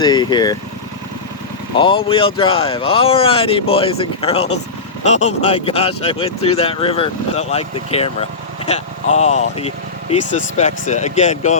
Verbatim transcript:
See here. All-wheel drive. Alrighty, boys and girls. Oh my gosh, I went through that river. I don't like the camera at all. He, he suspects it. Again, going